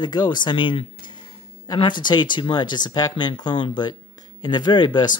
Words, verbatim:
The ghost, I mean, I don't have to tell you too much. It's a Pac-Man clone, but in the very best